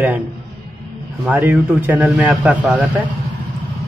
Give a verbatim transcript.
Friend, हमारे YouTube channel में आपका स्वागत है।